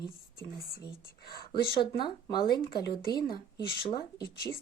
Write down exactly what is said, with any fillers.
місці на світі. Лиш одна маленька людина йшла і чисто